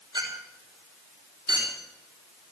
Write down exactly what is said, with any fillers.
(no speech)